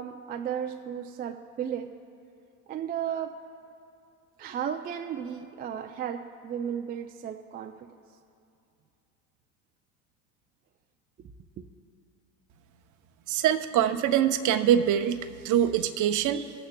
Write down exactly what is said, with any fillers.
others who self believe, and uh, how can we uh, help women build self confidence? Self confidence can be built through education,